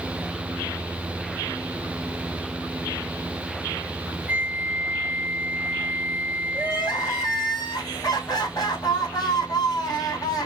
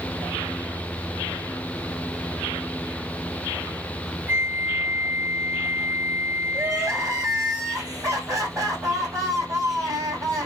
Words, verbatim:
(no speech)